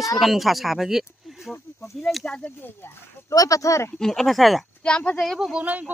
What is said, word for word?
सुरkan nusa sabagi. Loi pathar. Apa saja? Jam pathar ibu bono.